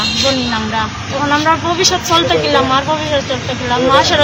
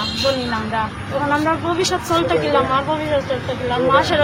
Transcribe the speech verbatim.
বলি আমরা আমরা ভবিষ্যৎ চলতে গেলাম আর ভবিষ্যৎ চলতে গেলাম